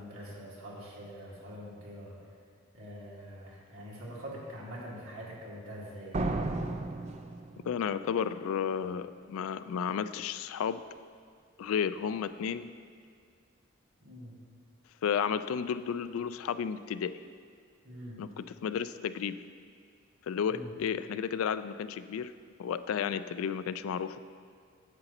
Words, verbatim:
المدرسة، أصحاب الشارع، أصحاب المنطقة. آه يعني صداقاتك عامة في حياتك كونتها ازاي؟ والله انا يعتبر آه، ما ما عملتش صحاب غير هما اتنين. مم. فعملتهم دول دول دول صحابي من ابتدائي. انا مم. كنت في مدرسة تجريبي، فاللي هو مم. ايه، احنا كده كده العدد ما كانش كبير وقتها، يعني التجريبي ما كانش معروف.